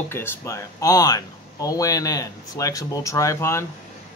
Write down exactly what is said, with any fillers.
Focus by On, O N N, flexible tripod.